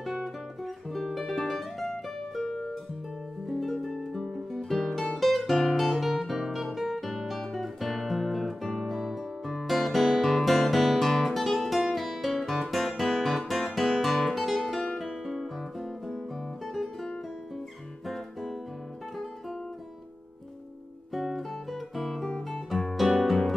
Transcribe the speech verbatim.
(no speech)